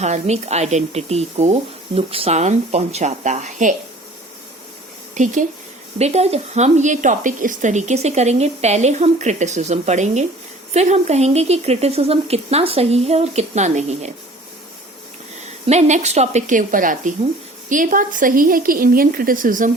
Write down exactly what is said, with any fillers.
धार्मिक आइडेंटिटी को नुकसान पहुंचाता है। ठीक है बेटा, हम ये टॉपिक इस तरीके से करेंगे। पहले हम क्रिटिसिज्म पढ़ेंगे, फिर हम कहेंगे कि क्रिटिसिज्म कितना सही है और कितना नहीं है। मैं नेक्स्ट टॉपिक के ऊपर आती हूँ। ये बात सही है कि इंडियन क्रिटिसिज्म